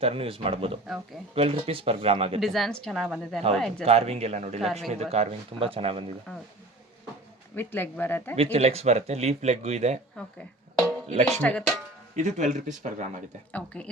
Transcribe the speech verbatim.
ತರನು use ಮಾಡಬಹುದು. Twelve rupees per gram ಆಗುತ್ತೆ. Designs ಚೆನ್ನಾಗಿ ಬಂದಿದೆ ಅಲ್ವಾ? ಕಾರ್ವಿಂಗ್ ಎಲ್ಲ ನೋಡಿ, ಲಕ್ಷ್ಮಿದು ಕಾರ್ವಿಂಗ್ ತುಂಬಾ ಚೆನ್ನಾಗಿ ಬಂದಿದೆ. ವಿತ್ ಲೆಗ್ ಬರುತ್ತೆ, ವಿತ್ ಲೆಗ್ಸ್ ಬರುತ್ತೆ, ಲೀಫ್ ಲೆಗ್ ಇದೆ. ಓಕೆ, ಲಕ್ಷ್ಮಿ ಇದು ಟ್ವೆಲ್ವ್ ರುಪೀಸ್ ಪರ್ ಗ್ರಾಮ್ ಆಗುತ್ತೆ. ಓಕೆ.